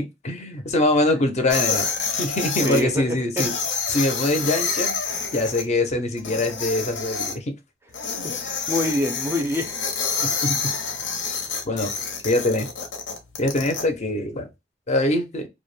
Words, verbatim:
Eso más o menos cultura general. Porque Sí, si, si, si, si me ponen Yancha, ya sé que ese ni siquiera es de esa serie. muy bien, muy bien. Bueno, fíjate en esto. Fíjate en esta que, bueno, la viste.